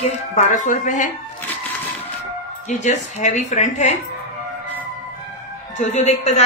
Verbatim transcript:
ये बारह सौ रुपए है। ये जस्ट हैवी फ्रंट है, जो जो देखता जा